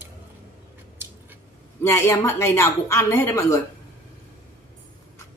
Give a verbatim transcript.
Nhà em á, ngày nào cũng ăn hết đấy mọi người.